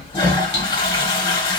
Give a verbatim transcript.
(no speech)